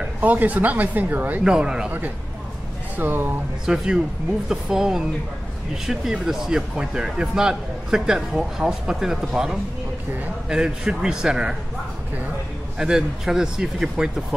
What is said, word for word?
Oh, okay, so not my finger, right? No, no, no. Okay. So... So if you move the phone, you should be able to see a point there. If not, click that house button at the bottom. Okay. And it should recenter. Okay. And then try to see if you can point the phone.